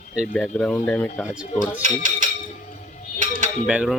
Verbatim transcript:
এই ব্যাকগ্রাউন্ডে আমি কাজ করছি। ব্যাকগ্রাউন্ড